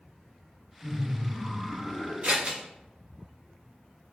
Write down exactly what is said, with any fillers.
(no speech)